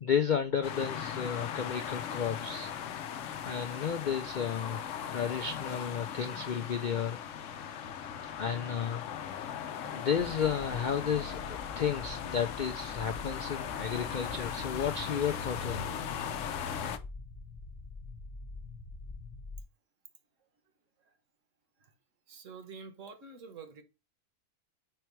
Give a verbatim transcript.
This under this uh, chemical crops, and you know, this uh, traditional uh, things will be there, and uh, this uh, have this things that is happens in agriculture. So what's your thought on? So, the importance of agriculture